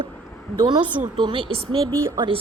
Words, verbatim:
दोनों सूरतों में, इसमें भी और इस